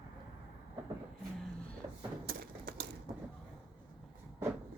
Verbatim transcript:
Ayan.